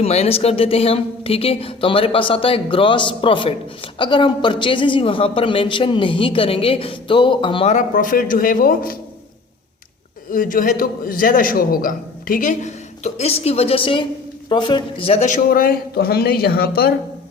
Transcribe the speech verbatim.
Minus कर देते हैं हम, ठीक है। तो हमारे पास आता है ग्रॉस प्रॉफिट। अगर हम परचेजेज ही वहाँ पर मेंशन नहीं करेंगे तो हमारा प्रॉफिट जो है वो जो है तो ज़्यादा शो होगा, ठीक है। तो इसकी वजह से प्रॉफिट ज़्यादा शो हो रहा है, तो हमने यहाँ पर